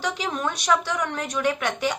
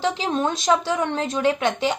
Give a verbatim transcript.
शब्दों के मूल शब्द और उनमें जुड़े प्रत्यय